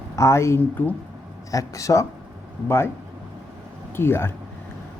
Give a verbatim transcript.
I into একশো by কি আর